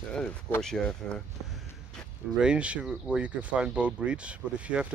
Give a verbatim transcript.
Uh, of course you have a range where you can find both breeds, but if you have